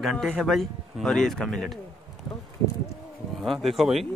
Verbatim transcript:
घंटे है भाई और ये इसका मिनट। हाँ देखो भाई।